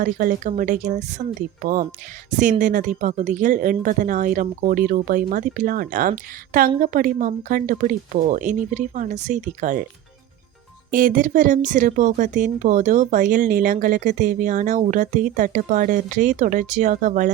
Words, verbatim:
அதிகாரிகளுக்கும் இடையில் சந்திப்பு. சிந்து நதி பகுதியில் எண்பதனாயிரம் கோடி ரூபாய் மதிப்பிலான தங்கப்படிமம் கண்டுபிடிப்பு. இனி விரிவான செய்திகள். எதிர்வரும் சிறுபோகத்தின் போது வயல் நிலங்களுக்கு தேவையான உரத்தை தட்டுப்பாடின்றி தொடர்ச்சியாக வழங்க